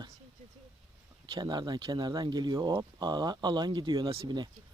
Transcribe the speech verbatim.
Kenardan kenardan geliyor. Hop alan, alan gidiyor nasibine.